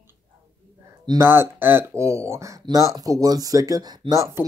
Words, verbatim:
Not at all. Not for one second. Not for